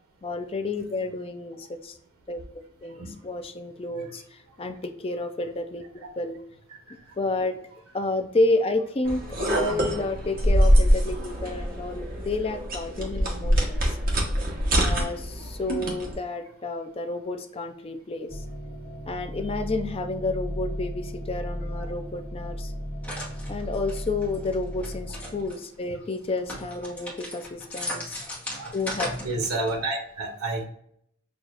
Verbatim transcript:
Already we are doing such type of things, washing clothes and take care of elderly people. But uh, they, I think, while uh, take care of elderly people and all, they lack uh, human emotions. Uh, so that uh, the robots can't replace. And imagine having a robot babysitter or a robot nurse, and also the robots in schools where teachers have robotic assistants who help. Yes, I, I, I